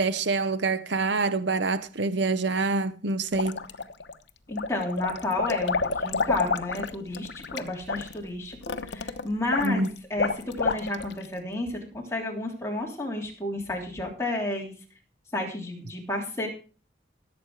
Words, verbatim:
Nordeste é um lugar caro, barato para viajar? Não sei. Então, Natal é um pouquinho caro, né? É turístico, é bastante turístico. Mas, Hum. é, se tu planejar com antecedência, tu consegue algumas promoções, tipo em site de hotéis, site de, de passeio.